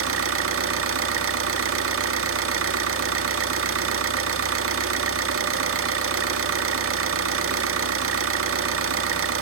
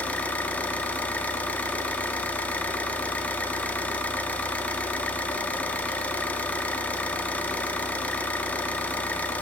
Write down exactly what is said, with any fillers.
(no speech)